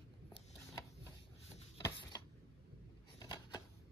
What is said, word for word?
(no speech)